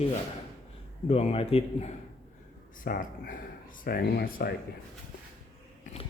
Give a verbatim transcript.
เชื่อดวงอาทิตย์สาดแสงมาใส่